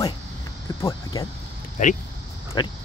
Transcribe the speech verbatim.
boy. Good boy. Again. Ready? Ready?